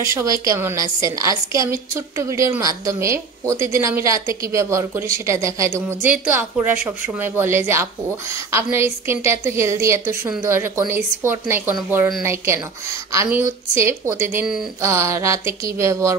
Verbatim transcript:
সবাই কেমন আছেন? আজকে আমি ছোট্ট ভিডিওর মাধ্যমে প্রতিদিন আমি রাতে কি ব্যবহার করি সেটা দেখাই দেবো। যেহেতু আপুরা সবসময় বলে যে আপু আপনার স্কিনটা এত হেলদি, এত সুন্দর, কোনো স্পট নাই, কোনো বরণ নাই কেন? আমি হচ্ছে প্রতিদিন রাতে কি ব্যবহার